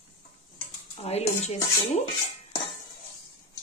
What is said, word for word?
oil ఉంచేసుకొని